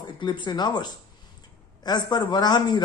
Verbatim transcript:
eclipse in hours. As per Varaha